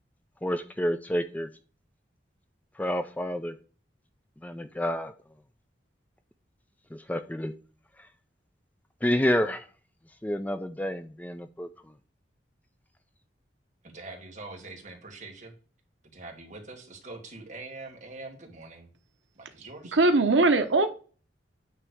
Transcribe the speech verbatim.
horse caretaker, proud father, man of God. Just happy to be here to see another day and be in the book club. Good to have you as always, Ace, man. Appreciate you. Good to have you with us. Let's go to A M. A M, good morning. Mike is yours. Good morning. Oh,